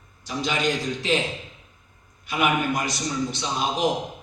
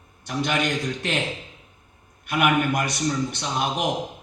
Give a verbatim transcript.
잠자리에 들 때 하나님의 말씀을 묵상하고